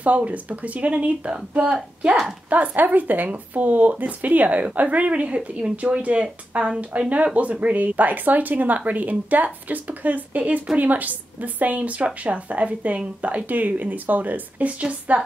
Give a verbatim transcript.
folders because you're going to need them. But yeah, that's everything for this video. I really, really hope that you enjoyed it, and I know it wasn't really that exciting and that really in-depth just because it is pretty much the same structure for everything that I do in these folders. It's just that